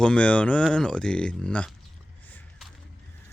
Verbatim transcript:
보면은 어디 있나?